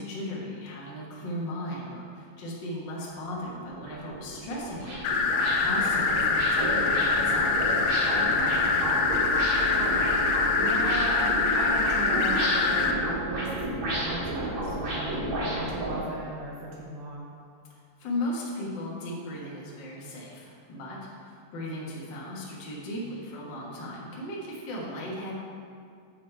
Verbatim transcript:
jittery, having a clear mind, just being less bothered by whatever was stressing you. For most people, deep breathing is very safe, but breathing too fast or too deeply for a long time can make you feel lightheaded.